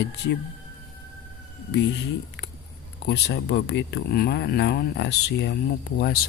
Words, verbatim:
wajib bihi kusabab itu ma naon asyamu puasa